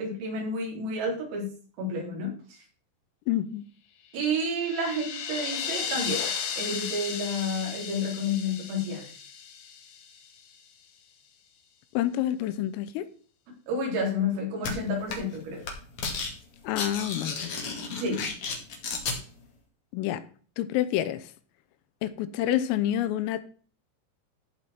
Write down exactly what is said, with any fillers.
el crimen muy, muy alto, pues complejo, ¿no? Ujú. Y la gente dice también el, de la, el del reconocimiento facial. ¿Cuánto es el porcentaje? Uy, ya se me fue, como ochenta por ciento creo. Ah, vale. Sí. Ya, ¿tú prefieres escuchar el sonido de una